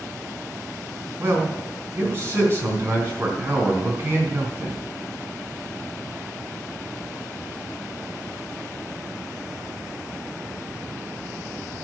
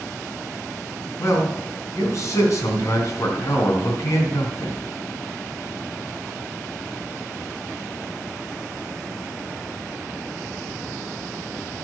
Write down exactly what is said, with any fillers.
Well, he'll sit sometimes for an hour looking at nothing.